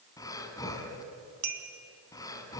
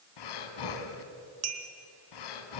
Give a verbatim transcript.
(no speech)